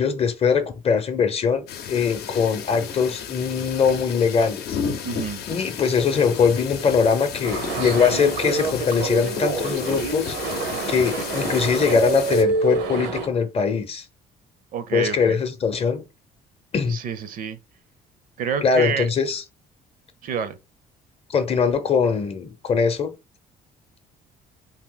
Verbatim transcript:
después de recuperar su inversión eh, con actos no muy legales. Ujú. Y pues eso se fue volviendo un panorama que llegó a hacer que se fortalecieran tantos los grupos que inclusive llegaran a tener poder político en el país. Ok, ¿Puedes ok. creer esa situación? Sí, sí, sí. Creo Claro, que... entonces, Sí, dale. continuando con, con eso,